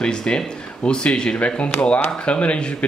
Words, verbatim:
três D, ou seja, ele vai controlar a câmera de